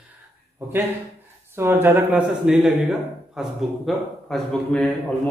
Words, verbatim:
Okay, सो ज़्यादा classes नहीं लगेगा फर्स्ट बुक का। फर्स्ट बुक में ऑलमोस्ट